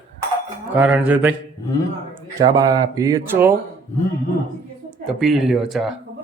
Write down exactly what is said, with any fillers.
કારણ છે ભાઈ ચા બા પીએ છો તો પી લ્યો ચા.